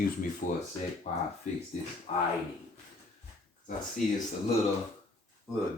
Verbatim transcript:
Excuse me for a sec while I fix this lighting. Cause I see it's a little, little